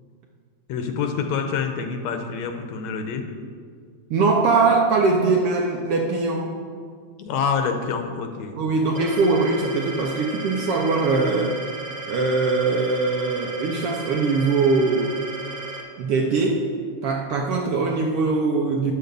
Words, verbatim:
Et je suppose que toi, tu as une technique particulière pour tourner le dé? Non, pas, pas les dés, mais les pions. Ah, les pions, ok. Oui, donc il faut avoir une certaine parce que tu peux faut avoir euh, euh, une chance au niveau des dés. Par, par contre, au niveau du